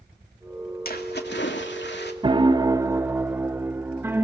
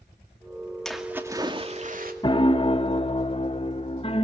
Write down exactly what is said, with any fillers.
(no speech)